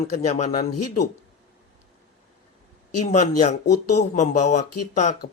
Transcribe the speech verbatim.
kenyamanan hidup. Iman yang utuh membawa kita ke